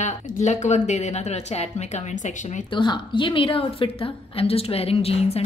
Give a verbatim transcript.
Luck वक दे देना थोड़ा चैट में, कमेंट सेक्शन में। तो हाँ, ये मेरा आउटफिट था। I am just wearing jeans and